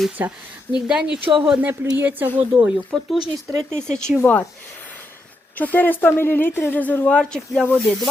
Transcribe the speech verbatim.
Ніде нічого не плюється водою. Потужність три тисячі ватт. чотириста мілілітрів резервуарчик для води.